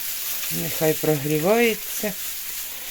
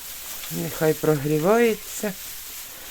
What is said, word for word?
Нехай прогрівається.